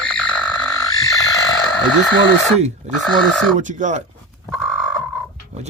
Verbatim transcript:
I just want to see. I just want to see what you got. I just